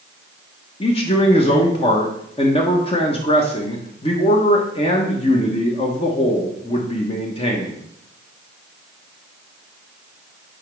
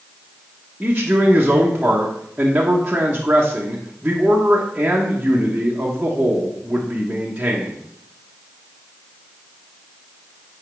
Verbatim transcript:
each doing his own part and never transgressing, the order and unity of the whole would be maintained.